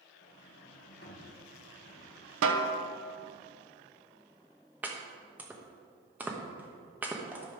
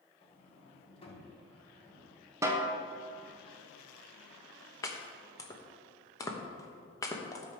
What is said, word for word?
(no speech)